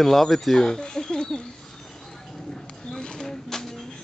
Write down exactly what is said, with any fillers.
in love with you.